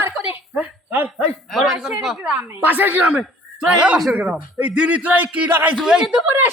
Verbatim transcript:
পাশের গ্রামে তোরা এই দিনই তোরা কি লাগাইছো?